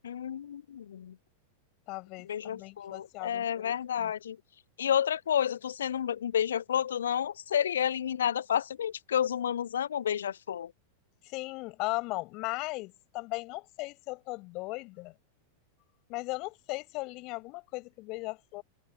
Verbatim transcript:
Hum, Talvez também Beija-flor. fosse algo É interessante. verdade. E outra coisa, tu sendo um um beija-flor, tu não seria eliminada facilmente, porque os humanos amam beija-flor. Sim, amam, mas também não sei se eu tô doida, mas eu não sei se eu li em alguma coisa que o beija-flor